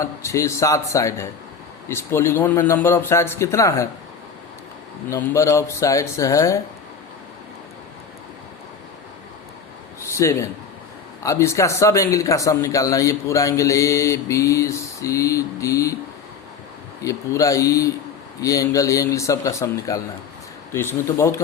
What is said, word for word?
छः सात साइड है। इस पॉलीगॉन में नंबर ऑफ साइड्स कितना है? नंबर ऑफ साइड्स है सेवन। अब इसका सब एंगल का सम निकालना है। ये पूरा angle A B C D, ये पूरा ई, ये एंगल ये एंगल सब का सम निकालना है। तो इसमें तो बहुत